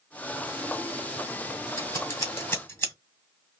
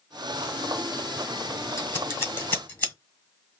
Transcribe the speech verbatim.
(no speech)